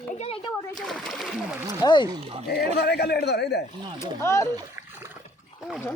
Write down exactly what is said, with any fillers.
এই এর ধরে গেল এর ধরে এই দেখ আর